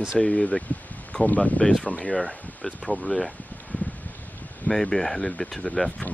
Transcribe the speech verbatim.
Say the combat base from here, but it's probably maybe a little bit to the left from